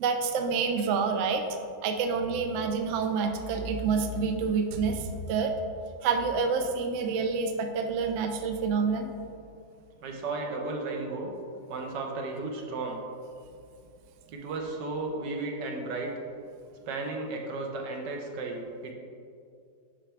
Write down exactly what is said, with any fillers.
That's the main draw, right? I can only imagine how magical it must be to witness that. Have you ever seen a really spectacular natural phenomenon? I saw a double rainbow once after a huge storm. It was so vivid and bright, spanning across the entire sky. It